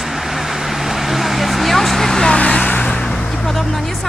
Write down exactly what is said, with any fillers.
Tunel jest nieoświetlony i podobno nie